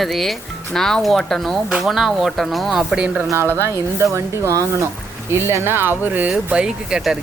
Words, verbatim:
அதே நான் ஓட்டணும், புவனா ஓட்டணும் அப்படின்றனால தான் இந்த வண்டி வாங்கினோம். இல்லைன்னா அவர் பைக்கு கேட்டார்.